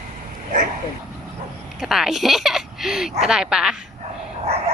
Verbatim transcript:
กระต่าย กระต่ายป่า